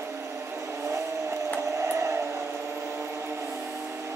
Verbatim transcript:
(no speech)